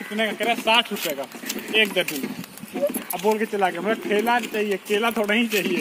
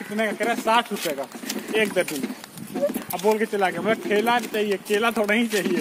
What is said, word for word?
कितने का करा? साठ रुपए का एक दर्जन। अब बोल के चला गया, मतलब केला चाहिए, केला थोड़ा ही चाहिए।